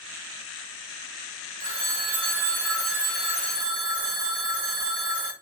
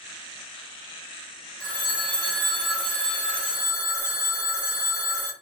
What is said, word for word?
(no speech)